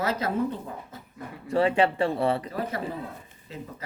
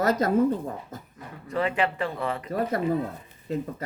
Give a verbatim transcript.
อจำมึงต้องออก ตัวจำต้องออก ตัวจำต้องออกเป็นประกาศ